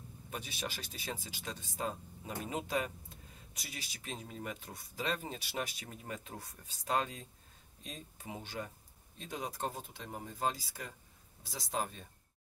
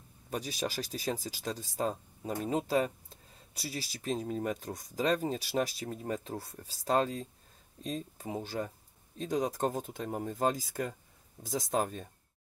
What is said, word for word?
dwadzieścia sześć tysięcy czterysta na minutę, trzydzieści pięć milimetrów w drewnie, trzynaście milimetrów w stali i w murze. I dodatkowo tutaj mamy walizkę w zestawie.